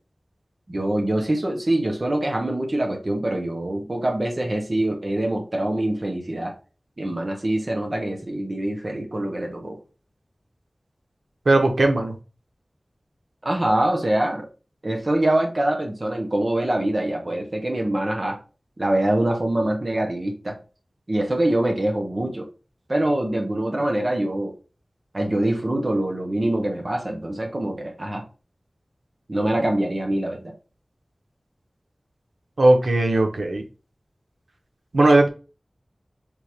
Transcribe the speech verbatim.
Yo, yo sí, su- sí, yo suelo quejarme mucho y la cuestión, pero yo pocas veces he sido, he demostrado mi infelicidad. Mi hermana sí se nota que sí vive infeliz con lo que le tocó. Pero ¿por qué, hermano? Ajá, o sea, eso ya va en cada persona, en cómo ve la vida. Ya puede ser que mi hermana ajá, la vea de una forma más negativista. Y eso que yo me quejo mucho. Pero de alguna u otra manera yo, ay, yo disfruto lo, lo mínimo que me pasa. Entonces, como que, ajá, no me la cambiaría a mí, la verdad. Ok, ok. Bueno,